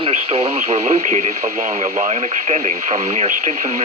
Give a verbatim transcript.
Thunderstorms were located along a line extending from near Stinson,